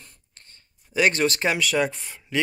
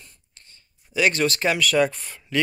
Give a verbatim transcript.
Exos camshaft